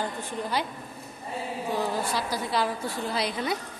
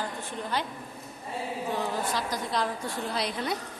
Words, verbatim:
আরতি শুরু হয়। তো সাতটা থেকে আরতি শুরু হয় এখানে।